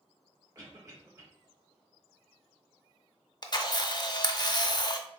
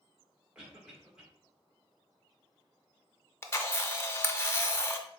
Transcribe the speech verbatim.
(no speech)